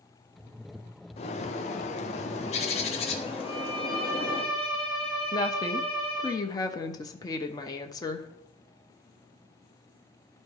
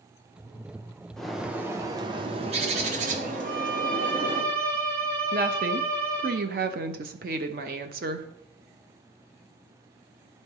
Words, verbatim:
Nothing, for you have anticipated my answer.